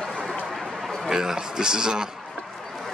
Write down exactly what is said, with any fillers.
Yeah, this is a